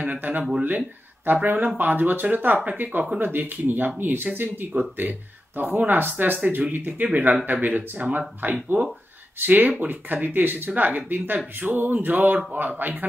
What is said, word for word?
হেনা তেনা বললেন। তারপরে বললাম পাঁচ বছরে তো আপনাকে কখনো দেখিনি, আপনি এসেছেন কি করতে? তখন আস্তে আস্তে ঝুলি থেকে বেড়ালটা বেরোচ্ছে। আমার ভাইপো সে পরীক্ষা দিতে এসেছিল, আগের দিন তার ভীষণ জ্বর, পায়খানা